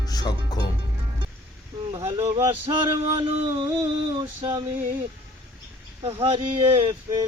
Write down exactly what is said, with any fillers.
সক্ষম। ভালোবাসার মানুষ আমি হারিয়ে ফেল